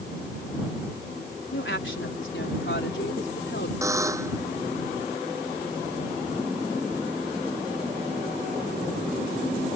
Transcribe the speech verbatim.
No action of this young prodigy was intelligible.